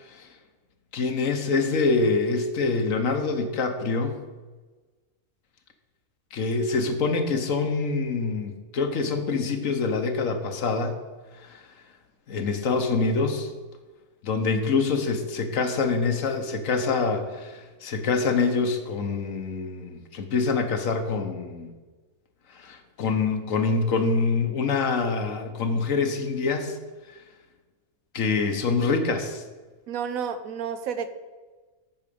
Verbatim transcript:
¿Quién es? Es de este Leonardo DiCaprio, que se supone que son, creo que son principios de la década pasada en Estados Unidos, donde incluso se, se casan en esa, se casa, se casan ellos con, se empiezan a casar con, con, con, con una, con mujeres indias que son ricas. No, no, no sé de